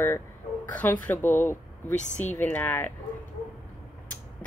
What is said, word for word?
comfortable receiving that